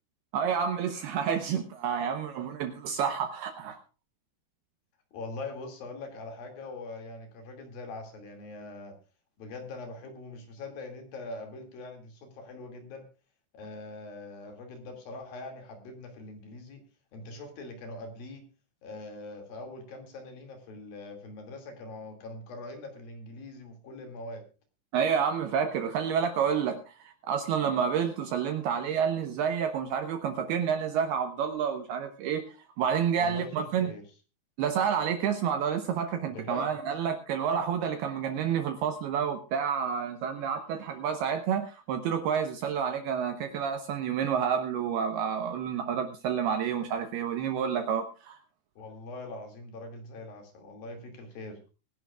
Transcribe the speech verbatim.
اه يا عم لسه عايش انت يا عم، ربنا يديله الصحة. والله بص اقول لك على حاجه، هو يعني كان راجل زي العسل يعني. آه، بجد انا بحبه ومش مصدق ان انت قابلته، يعني دي صدفه حلوه جدا. آه، الراجل ده بصراحه يعني حببنا في الانجليزي. انت شفت اللي كانوا قبليه؟ آه، في اول كام سنه لينا في ال- في المدرسه كانوا كانوا مكرهيننا في الانجليزي وفي كل المواد. ايوه يا عم فاكر، خلي بالك اقول لك. اصلا لما قابلته وسلمت عليه قال لي ازيك ومش عارف ايه، وكان فاكرني قال لي ازيك يا عبد الله ومش عارف ايه. وبعدين جه قال لي والله امال فين. شفتش. لا سأل عليك، اسمع ده لسه فاكرك انت كمان، بجد. قال لك الولا حوده اللي كان مجنني في الفصل ده وبتاع. سألني قعدت اضحك بقى ساعتها وقلت له كويس وسلم عليك، انا كده كده اصلا يومين وهقابله وابقى اقول له ان حضرتك بتسلم عليه ومش عارف ايه، وديني بقول لك اهو. والله العظيم ده راجل زي العسل، والله فيك الخير.